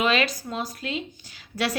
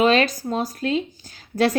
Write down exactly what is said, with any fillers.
एरोइड्स mostly जैसे